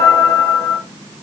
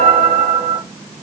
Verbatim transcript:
(no speech)